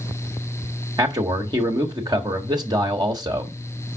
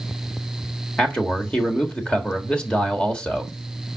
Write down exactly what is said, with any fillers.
Afterward, he removed the cover of this dial also.